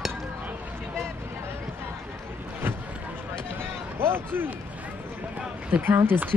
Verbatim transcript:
The count is two.